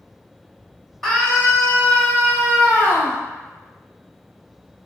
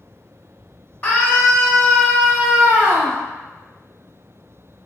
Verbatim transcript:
(no speech)